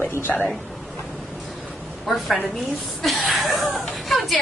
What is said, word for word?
with each other. We're frenemies. How dare